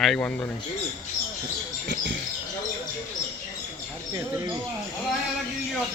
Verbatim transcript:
આઈ વાંધો નહીં.